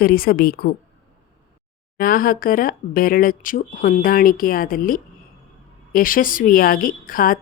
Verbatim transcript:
ಪರಿಷ್ಕರಿಸಬೇಕು. ಗ್ರಾಹಕರ ಬೆರಳಚ್ಚು ಹೊಂದಾಣಿಕೆಯಾದಲ್ಲಿ ಯಶಸ್ವಿಯಾಗಿ ಖಾತೆ